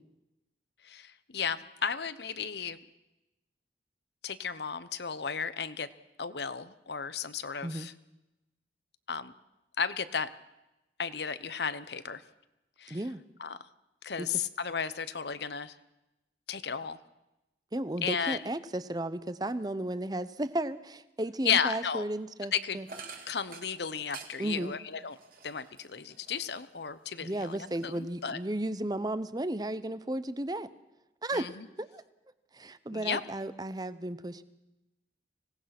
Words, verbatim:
Yeah, I would maybe take your mom to a lawyer and get a will or some sort Mhm. of um, I would get that idea that you had in paper, Yeah, uh, because because otherwise they're totally gonna take it all. yeah, well, they can't And access it all because I'm the only one that has their A T M yeah, no, password and but stuff. they could Yeah. come legally after you. I Mhm. mean, I don't they might be too lazy to do so or too busy Yeah, yelling let's at say, the "Well, moon, you but you're using my mom's money. How are you gonna afford to do that?" mhm. But I Yep. I I have been pushing.